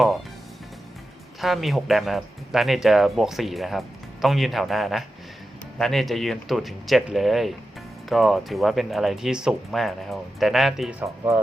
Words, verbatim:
ก็ถ้ามีหกแดมนะครับดาเนจจะบวกสี่นะครับต้องยืนแถวหน้านะดาเนจจะยืนตูดถึงเจ็ดเลยก็ถือว่าเป็นอะไรที่สูงมากนะครับแต่หน้าตีสองก็